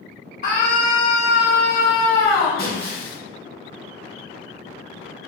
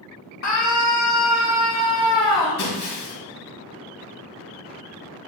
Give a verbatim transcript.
(no speech)